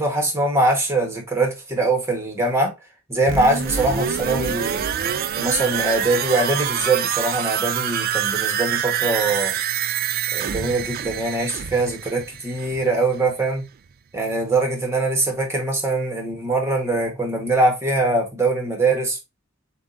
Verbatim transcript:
حاسس ان هو ما عاش ذكريات كتير قوي في الجامعه زي ما عاش بصراحه في ثانوي. مثلا من اعدادي واعدادي بالذات، بصراحه انا اعدادي كان بالنسبه لي فتره جميله جدا، يعني عشت فيها ذكريات كتير قوي بقى، فاهم؟ يعني لدرجه ان انا لسه فاكر مثلا المره اللي كنا بنلعب فيها في دوري المدارس،